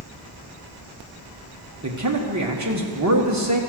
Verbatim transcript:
The chemical reactions were the same.